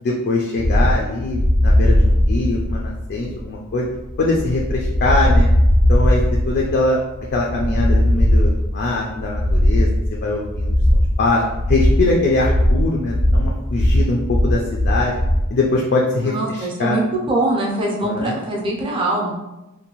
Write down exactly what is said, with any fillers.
depois chegar ali na beira de um rio, uma nascente, alguma coisa, poder se refrescar, né. Então vai ter toda aquela aquela caminhada ali no meio do do mar, da natureza, que você vai ouvindo os sons de pássaros, respira aquele ar puro, né, dá uma fugida um pouco da cidade e depois pode se Nossa, isso é refrescar. muito bom, né, faz bom pra faz bem pra alma.